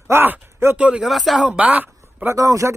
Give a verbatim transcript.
Ah, eu tô ligando, vai se arrombar pra ganhar um jegue.